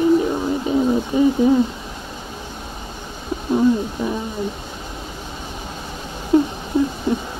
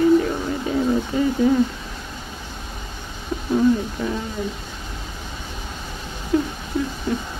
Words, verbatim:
The only thing I was thinking, oh my God.